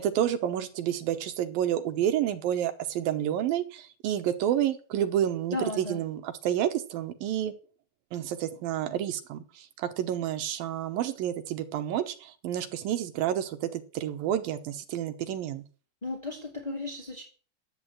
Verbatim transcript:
Это тоже поможет тебе себя чувствовать более уверенной, более осведомленной и готовой к любым Да, да. непредвиденным обстоятельствам и, м, соответственно, рискам. Как ты думаешь, а, может ли это тебе помочь немножко снизить градус вот этой тревоги относительно перемен? Ну, то, что ты говоришь, звучит